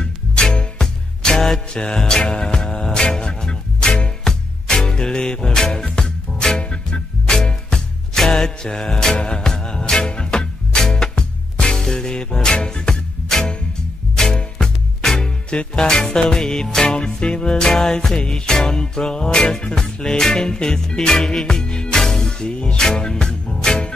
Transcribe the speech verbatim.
Cha-cha, deliver us. Cha-cha, deliver us. Took us away from civilization, brought us to slave into speed. Plantation.